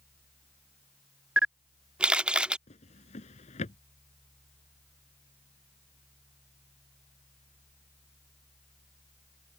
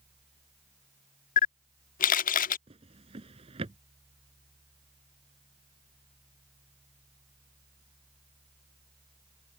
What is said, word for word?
(no speech)